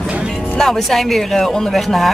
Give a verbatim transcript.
Nou, we zijn weer uh, onderweg naar huis.